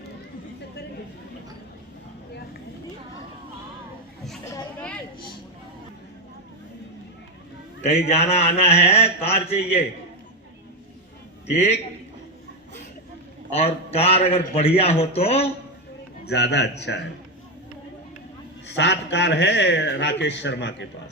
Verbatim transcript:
कहीं जाना आना है, कार चाहिए, ठीक। और कार अगर बढ़िया हो तो ज्यादा अच्छा है। सात कार है राकेश शर्मा के पास।